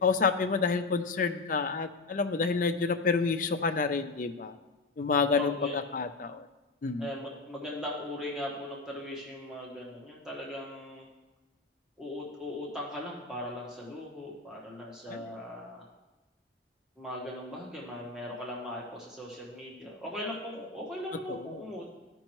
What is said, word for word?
kausapin mo dahil concerned ka at alam mo dahil medyo naperwisyo ka na rin, 'di ba? Yung mga gano'ng Okay. pagkakataon. Mm. Kaya mag magandang uri nga po ng perwisyo yung mga gano'n, yung talagang uut uutang ka lang para lang sa luho, para lang sa Ay, mga gano'ng bagay, ma meron ka lang makita sa social media. Okey lang kung okey lang naman po totoo. umu